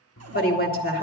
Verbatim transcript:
But he went to the